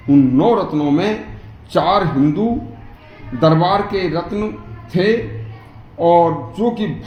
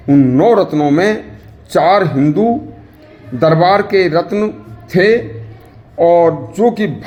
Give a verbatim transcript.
उन नौ रत्नों में चार हिंदू दरबार के रत्न थे और जो कि